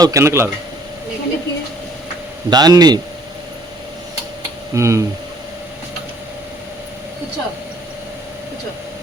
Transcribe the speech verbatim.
కిందకి లాగా దాన్ని కూర్చో కూర్చో